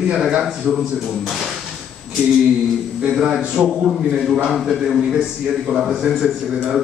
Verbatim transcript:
Ragazzi, solo un secondo, che vedrà il suo culmine durante le Universiadi con la presenza del segretario